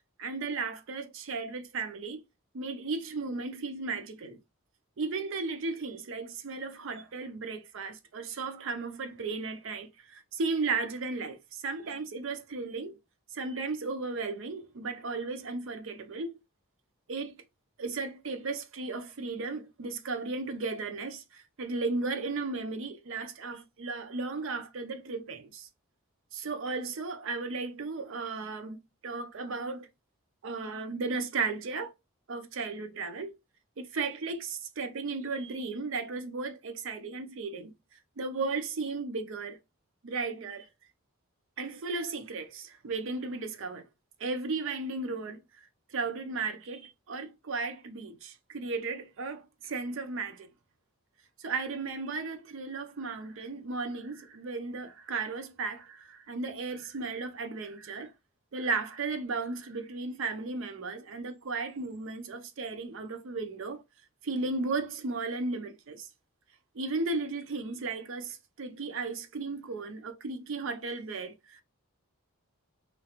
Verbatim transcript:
and the laughter shared with family made each moment feel magical. Even the little things like smell of hotel breakfast or soft hum of a train at night seemed larger than life. Sometimes it was thrilling, sometimes overwhelming, but always unforgettable. It is a tapestry of freedom, discovery, and togetherness that linger in a memory last af- lo- long after the trip ends. So, also, I would like to um, talk about um, the nostalgia of childhood travel. It felt like stepping into a dream that was both exciting and fleeting. The world seemed bigger, brighter, and full of secrets waiting to be discovered. Every winding road, crowded market, or quiet beach created a sense of magic. So I remember the thrill of mountain mornings when the car was packed and the air smelled of adventure, the laughter that bounced between family members, and the quiet movements of staring out of a window, feeling both small and limitless. Even the little things like a sticky ice cream cone, a creaky hotel bed,